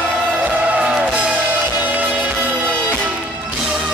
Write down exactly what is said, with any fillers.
(no speech)